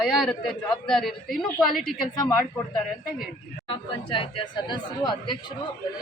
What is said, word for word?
ಭಯ ಇರುತ್ತೆ, ಜವಾಬ್ದಾರಿ ಇರುತ್ತೆ, ಇನ್ನೂ ಕ್ವಾಲಿಟಿ ಕೆಲಸ ಮಾಡಿಕೊಡ್ತಾರೆ ಅಂತ ಹೇಳ್ತೀವಿ. ಗ್ರಾಮ ಪಂಚಾಯತಿಯ ಸದಸ್ಯರು, ಅಧ್ಯಕ್ಷರು